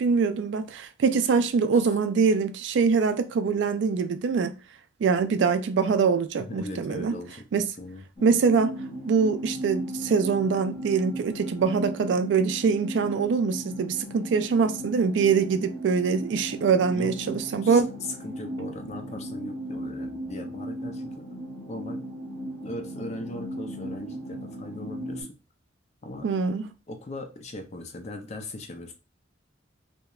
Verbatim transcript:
Bilmiyordum ben. Peki sen şimdi o zaman diyelim ki şey herhalde kabullendin gibi değil mi? Yani bir dahaki bahara olacak Evet öyle muhtemelen. olacak. Mes muhtemelen. Mesela bu işte sezondan diyelim ki öteki bahara kadar böyle şey imkanı olur mu sizde? Bir sıkıntı yaşamazsın değil mi? Bir yere gidip böyle iş öğrenmeye Yok yok çalışsan. Bu s- sıkıntı yok bu arada. Ne yaparsan yap ya böyle diğer mahalleler çünkü normal öğrenci, öğrenci olarak kalıyorsun. Öğrenciliklerden faydalanabiliyorsun. Ama Hmm. okula şey yapabiliyorsun. Der, ders seçemiyorsun.